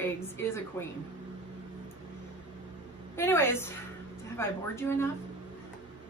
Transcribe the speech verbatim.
Eggs is a queen. Anyways, have I bored you enough?